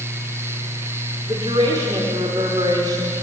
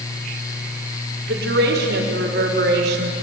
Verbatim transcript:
The duration of the reverberation